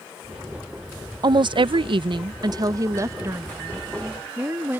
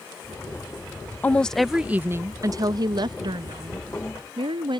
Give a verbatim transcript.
Almost every evening, until he left Rhineland, Heron went